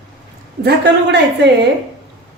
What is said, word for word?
झाकण उघडायचंय